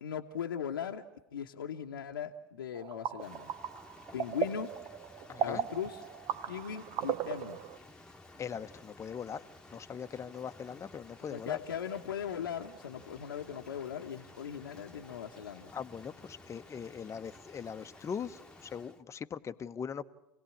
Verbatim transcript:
no puede volar y es originaria de Nueva Zelanda. Pingüino, Ajá. avestruz, kiwi y emu. El avestruz no puede volar. No sabía que era de Nueva Zelanda, pero no puede volar. ¿Qué ave no puede volar? O sea, no, es una ave que no puede volar y es originaria de Nueva Zelanda. Ah, bueno, pues eh, eh, el, ave, el avestruz, según, sí, porque el pingüino no